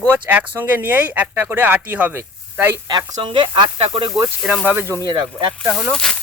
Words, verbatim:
গোছ একসঙ্গে নিয়েই একটা করে আটি হবে, তাই একসঙ্গে আটটা করে গোছ এরমভাবে জমিয়ে রাখবো। একটা হলো